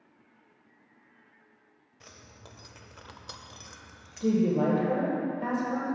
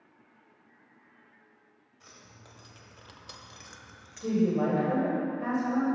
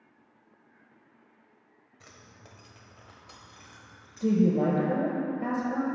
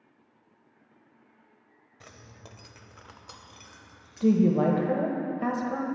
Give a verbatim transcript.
Do you like her? asked Ron.